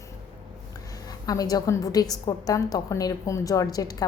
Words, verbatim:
আমি যখন বুটিক্স করতাম তখন এরকম জর্জেট